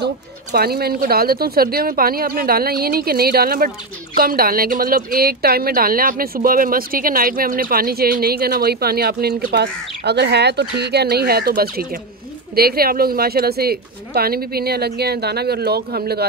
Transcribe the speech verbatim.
तो पानी मैं इनको डाल देता हूँ। सर्दियों में पानी आपने डालना, ये नहीं कि नहीं डालना, बट कम डालना है कि मतलब एक टाइम में डालना है आपने सुबह में बस, ठीक है। नाइट में हमने पानी चेंज नहीं करना, वही पानी आपने इनके पास अगर है तो ठीक है, नहीं है तो बस ठीक है। देख रहे हैं आप लोग माशाल्लाह से पानी भी पीने लग गए हैं, दाना भी और लॉक हम लगा